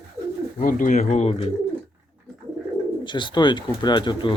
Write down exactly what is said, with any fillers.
годує голубів. Чи стоїть купляти оту